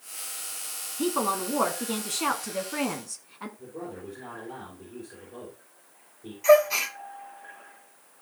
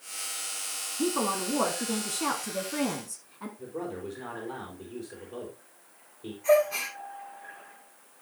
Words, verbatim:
People on the wharf began to shout to their friends, and the brother was not allowed the use of a boat. He